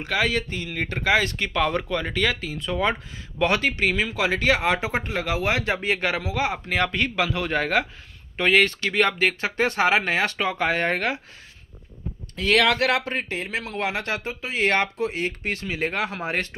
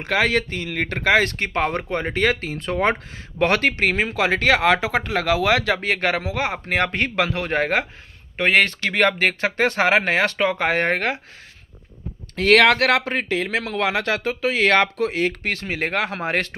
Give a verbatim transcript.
का, ये तीन लीटर का, इसकी पावर क्वालिटी है तीन सौ वाट, बहुत ही प्रीमियम क्वालिटी है। ऑटो कट लगा हुआ है, जब ये गर्म होगा अपने आप ही बंद हो जाएगा। तो ये इसकी भी आप देख सकते हैं, सारा नया स्टॉक आ जाएगा। ये अगर आप रिटेल में मंगवाना चाहते हो तो ये आपको एक पीस मिलेगा हमारे